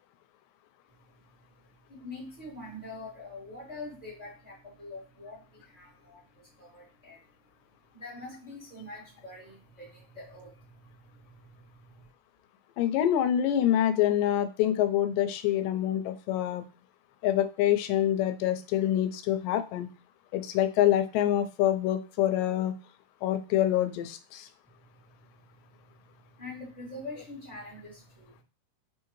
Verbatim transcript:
It makes you wonder uh, what else they were capable of, what we have not discovered yet. There must be so much buried beneath the earth. I can only imagine, uh, think about the sheer amount of uh, evacuation that uh, still needs to happen. It's like a lifetime of uh, work for uh, archaeologists. And the preservation challenges too.